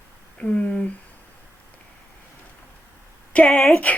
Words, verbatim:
Hmm. Cake.